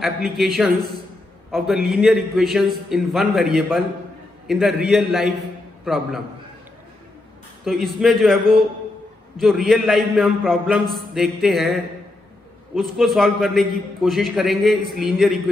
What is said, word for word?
applications of the linear equations in one variable in the real life problem। तो इसमें जो है वो जो रियल लाइफ में हम प्रॉब्लम्स देखते हैं उसको सॉल्व करने की कोशिश करेंगे इस लीनियर इक्वेशन